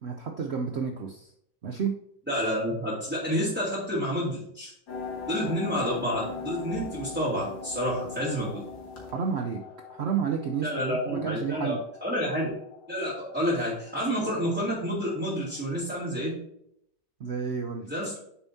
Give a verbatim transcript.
ما يتحطش جنب توني كروس. ماشي. لا لا لا لا، انيستا خدت مع مودريتش، دول الاثنين مع بعض، دول الاثنين في مستوى بعض الصراحه في عز مجهود. حرام عليك حرام عليك انيستا. لا لا لا ما كانش ليه حل. اقول لك حاجه، لا لا اقول لك حاجه، عارف مقارنه مودريتش وانيستا عامله زي ايه؟ زي ايه؟ زي